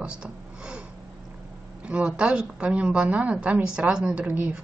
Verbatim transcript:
просто. Вот, также, помимо банана, там есть разные другие